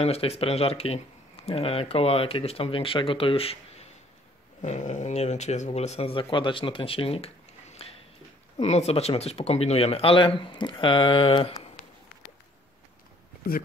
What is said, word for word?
Wydajność tej sprężarki koła jakiegoś tam większego to już nie wiem, czy jest w ogóle sens zakładać na ten silnik. No zobaczymy, coś pokombinujemy, ale e,